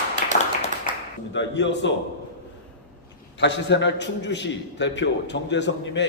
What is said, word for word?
이어서 다시새날 충주시 대표 정재성님의